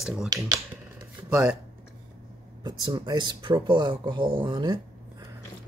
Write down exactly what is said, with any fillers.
looking. But put some isopropyl alcohol on it.